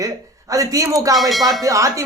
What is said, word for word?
அது திமுகவை பார்த்து அதிமுக